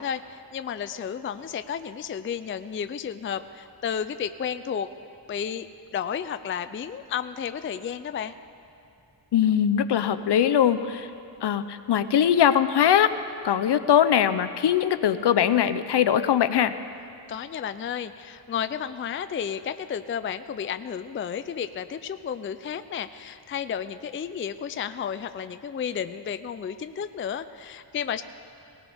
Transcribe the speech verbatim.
thôi, nhưng mà lịch sử vẫn sẽ có những cái sự ghi nhận nhiều cái trường hợp từ cái việc quen thuộc bị đổi hoặc là biến âm theo cái thời gian đó bạn. Ừm, rất là hợp lý luôn. Ờ, ngoài cái lý do văn hóa á, còn yếu tố nào mà khiến những cái từ cơ bản này bị thay đổi không bạn ha? Có nha bạn ơi, ngoài cái văn hóa thì các cái từ cơ bản cũng bị ảnh hưởng bởi cái việc là tiếp xúc ngôn ngữ khác nè, thay đổi những cái ý nghĩa của xã hội hoặc là những cái quy định về ngôn ngữ chính thức nữa. Khi mà